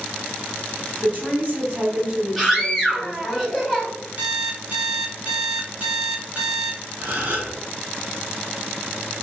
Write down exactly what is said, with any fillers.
The trees were taken to the defence by the Cabinet.